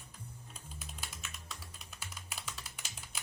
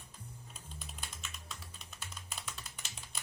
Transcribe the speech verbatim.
(no speech)